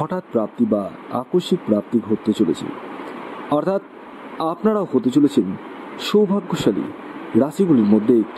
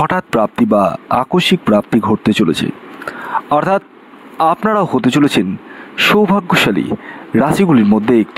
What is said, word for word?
হঠাৎ প্রাপ্তি বা আকস্মিক প্রাপ্তি ঘটতে চলেছে, অর্থাৎ আপনারা হতে চলেছেন সৌভাগ্যশালী রাশিগুলির মধ্যে একটি।